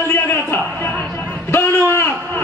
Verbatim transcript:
दिया गया था। दोनों आंख